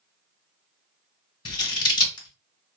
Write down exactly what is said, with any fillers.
(no speech)